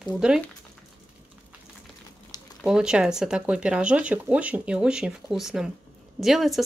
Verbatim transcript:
пудрой. Получается такой пирожочек очень и очень вкусным. Делается